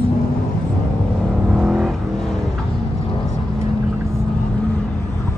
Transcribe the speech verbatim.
(no speech)